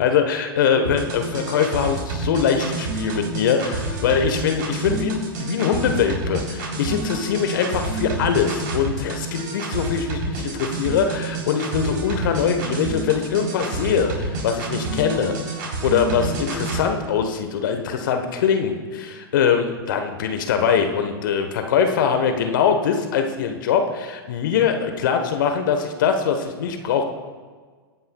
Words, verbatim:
Also, äh, Verkäufer haben es so leicht im Spiel mit mir, weil ich bin, ich bin wie, wie ein Hundewelpe. Ich interessiere mich einfach für alles und es gibt nicht so viel, wie ich mich interessiere und ich bin so ultra neugierig und wenn ich irgendwas sehe, was ich nicht kenne oder was interessant aussieht oder interessant klingt, äh, dann bin ich dabei. Und äh, Verkäufer haben ja genau das als ihren Job, mir klarzumachen, dass ich das, was ich nicht brauche,